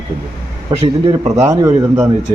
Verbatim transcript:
പക്ഷേ ഇതിൻ്റെ ഒരു പ്രധാന ഒരു ഇതെന്താണെന്ന് വെച്ച്